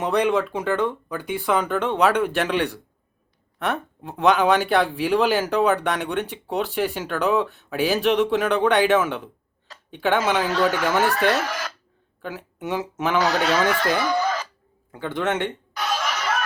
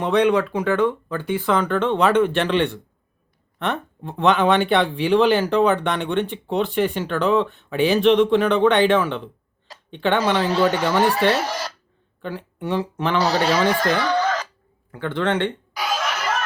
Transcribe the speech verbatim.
Mobile పట్టుకుంటాడు, వాడు తీస్తూ ఉంటాడు, వాడు జర్నలిజం. వానికి ఆ విలువలు ఏంటో, వాడు దాని గురించి కోర్స్ చేసి ఉంటాడో, వాడు ఏం చదువుకున్నాడో కూడా ఐడియా ఉండదు. ఇక్కడ మనం ఇంకోటి గమనిస్తే ఇక్కడ మనం ఒకటి గమనిస్తే ఇక్కడ చూడండి,